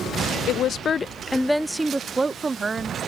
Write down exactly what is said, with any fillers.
it whispered, and then seemed to float from her and